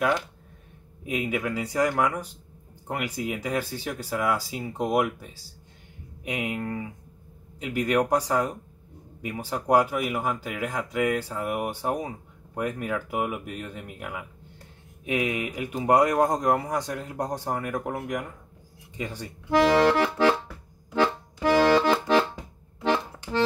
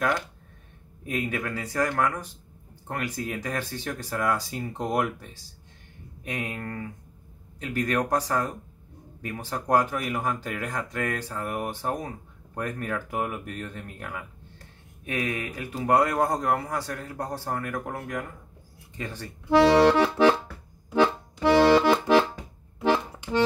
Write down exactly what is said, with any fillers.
conectar independencia de manos con el siguiente ejercicio, que será cinco golpes. En el video pasado vimos a cuatro y en los anteriores a tres, a dos, a uno. Puedes mirar todos los videos de mi canal. Eh, el tumbado de bajo que vamos a hacer es el bajo sabanero colombiano, que es así.